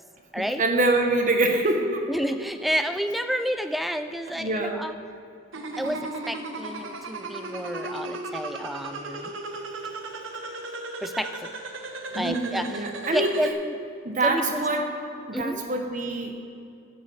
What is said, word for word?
All right? And never meet again. And we never meet again because I, you know, Yeah. uh, I was expecting him to be more, uh, let's say, um, respectful. Like, uh, Mhm. I can, mean, can, can we that's just? what that's Mhm. what we